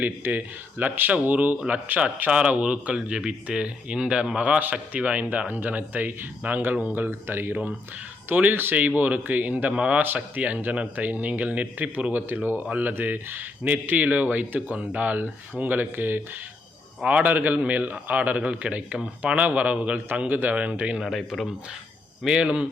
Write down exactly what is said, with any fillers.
இட்டு லட்ச உரு லட்ச அச்சார உருக்கள் ஜெபித்து இந்த மகா சக்தி வாய்ந்த அஞ்சனத்தை நாங்கள் உங்கள் தருகிறோம். தொழில் செய்வோருக்கு இந்த மகா சக்தி அஞ்சனத்தை நீங்கள் நெற்றி புருவத்திலோ அல்லது நெற்றியிலோ வைத்து கொண்டால் உங்களுக்கு ஆர்டர்கள் மேல் ஆர்டர்கள் கிடைக்கும், பண வரவுகள் தங்குதலின்றி நடைபெறும். மேலும்